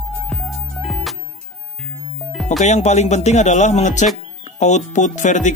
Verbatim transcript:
Oke, yang paling penting adalah mengecek output vertikal